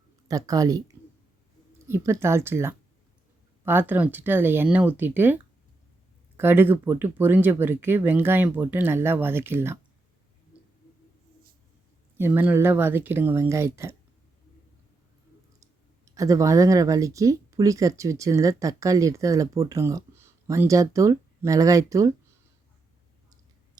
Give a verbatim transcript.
தக்காளி. இப்போ தாளிச்சிடலாம். பாத்திரம் வச்சுட்டு அதில் எண்ணெய் ஊற்றிட்டு கடுகு போட்டு பொரிஞ்ச பிறகு வெங்காயம் போட்டு நல்லா வதக்கிடலாம். இது மாதிரி நல்லா வதக்கிடுங்க வெங்காயத்தை. அது வதங்குற வலிக்கு புளி கரைச்சி வச்சிருந்ததில் தக்காளி எடுத்து அதில் போட்டுருங்க. மஞ்சாத்தூள், மிளகாய்த்தூள்,